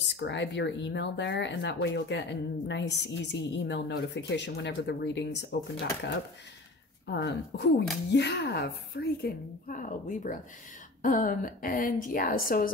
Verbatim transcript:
subscribe your email there, and that way you'll get a nice, easy email notification whenever the readings open back up. Um, oh, yeah, freaking wow, Libra. Um, and yeah, so as